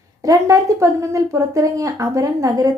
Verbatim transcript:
രണ്ടായിരത്തി പതിനൊന്നിൽ പുറത്തിറങ്ങിയ അപരൻ നഗര